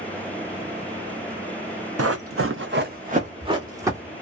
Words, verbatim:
(no speech)